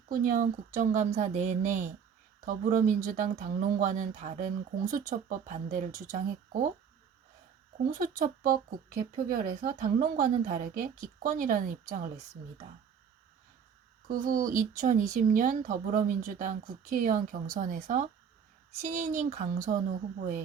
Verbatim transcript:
구 년 국정감사 내내 더불어민주당 당론과는 다른 공수처법 반대를 주장했고 공수처법 국회 표결에서 당론과는 다르게 기권이라는 입장을 냈습니다. 그 후 이천이십 년 더불어민주당 국회의원 경선에서 신인인 강선우 후보의